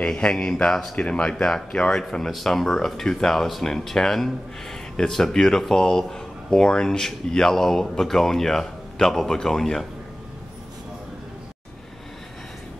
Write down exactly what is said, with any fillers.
a hanging basket in my backyard from the summer of two thousand ten. It's a beautiful orange yellow begonia, double begonia.